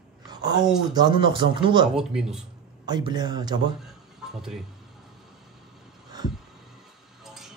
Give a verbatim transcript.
Ау, да ну нахуй замкнула. А вот минус. Ай, блядь, аба. Смотри.